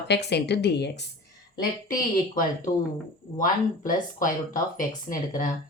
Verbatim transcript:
x into dx. Let t equal to one plus square root of x னு எடுக்கிறேன்.